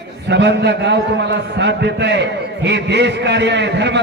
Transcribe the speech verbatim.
संबंध गाव तुम्हाला साथ देत आहे. हे देश कार्य आहे, धर्म